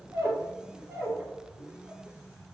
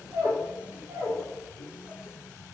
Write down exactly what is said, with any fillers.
(no speech)